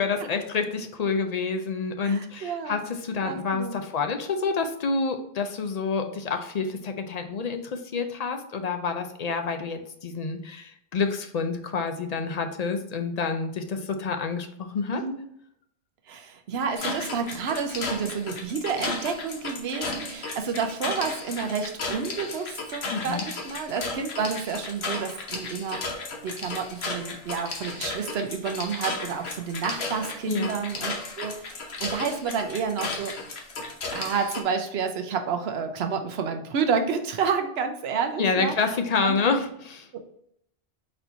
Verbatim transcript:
wäre das echt richtig cool gewesen. Und Ja, hattest du dann war es absolut. davor denn schon so, dass du dass du so dich auch viel für Secondhand-Mode interessiert hast? Oder war das eher, weil du jetzt diesen Glücksfund quasi dann hattest und dann dich das total angesprochen hat? Mhm. Ja, also das war grade so so 'ne so 'ne Wiederentdeckung gewesen. Also, davor war's immer recht unbewusst so, sage Mhm. ich mal. Als Kind war das ja schon so, dass die immer die Klamotten von den ja, auch von den Geschwistern übernommen hat oder auch von den Ja. Nachbarskindern und so. Und da ist man dann eher noch so ah, zum Beispiel, also ich habe auch, äh, Klamotten von meinen Brüdern getragen, ganz ehrlich, Ja, der ja. Klassiker, ne?